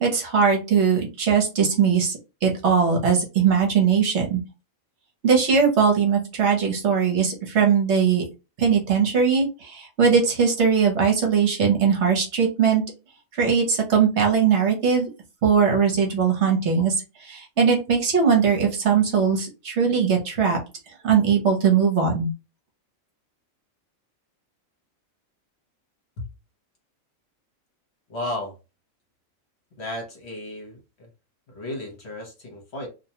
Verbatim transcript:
It's hard to just dismiss it all as imagination. The sheer volume of tragic stories from the penitentiary, with its history of isolation and harsh treatment, creates a compelling narrative for residual hauntings, and it makes you wonder if some souls truly get trapped, unable to move on. Wow, that's a really interesting point.